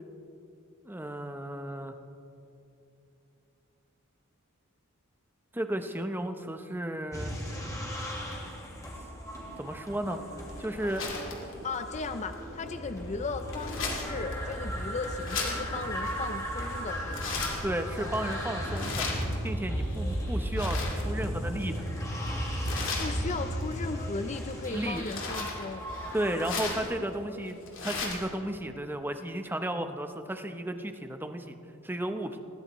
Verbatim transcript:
呃，这个形容词是怎么说呢？就是哦，这样吧，它这个娱乐方式，这个娱乐形式是帮人放松的。对，是帮人放松的，并且你不不需要出任何的力的。不需要出任何力就可以帮人放松。对，然后它这个东西，它是一个东西，对对，我已经强调过很多次，它是一个具体的东西，是一个物品。